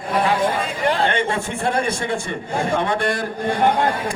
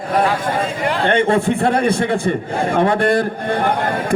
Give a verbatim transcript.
এই OC sir এসে গেছে আমাদের।